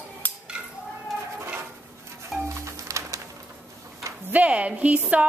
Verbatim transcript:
Then he saw